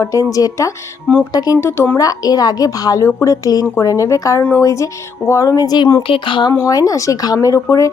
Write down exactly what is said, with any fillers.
important যেটা, মুখটা কিন্তু তোমরা এর আগে ভালো করে ক্লিন করে নেবে, কারণ ওই যে গরমে যে মুখে ঘাম হয় না, সেই ঘামের ওপরে